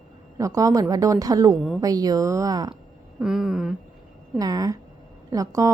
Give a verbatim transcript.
แล้วก็เหมือนว่าโดนถลุงไปเยอะอ่ะอืมนะแล้วก็